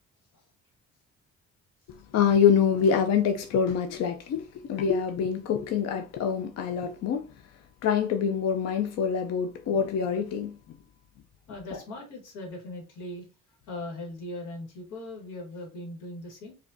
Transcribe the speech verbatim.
Uh, you know, we haven't explored much lately. We have been cooking at home a lot more, trying to be more mindful about what we are eating. Uh, that's smart. It's uh, definitely uh, healthier and cheaper. We have uh, been doing the same.